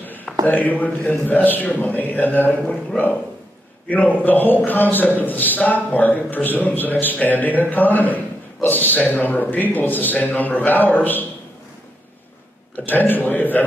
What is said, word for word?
that you would invest your money and that it would grow. You know, the whole concept of the stock market presumes an expanding economy. Well, it's the same number of people, it's the same number of hours. Potentially, if